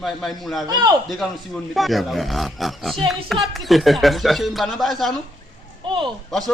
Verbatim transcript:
May moun la ven, dek an si yon met la. Chéri, sorti comme ça. Chéri, m'pa nan ba ça nou? Oh.